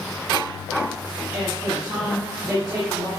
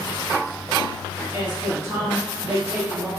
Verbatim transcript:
And at the time, they take them